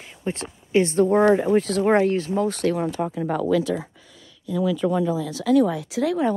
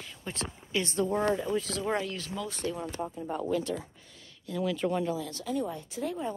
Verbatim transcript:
which is the word, which is the word I use mostly when I'm talking about winter in Winter Wonderland. So anyway, today what I